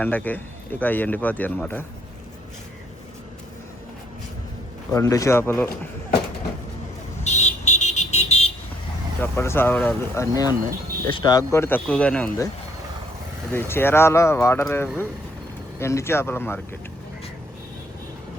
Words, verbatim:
ఎండకి ఇక అవి ఎండిపోతాయి అన్నమాట. పండు చేపలు, చప్పటి సావడాలు అన్నీ ఉన్నాయి. స్టాక్ కూడా తక్కువగానే ఉంది. ఇది చీరాల వాడరేవు ఎండు చేపల మార్కెట్.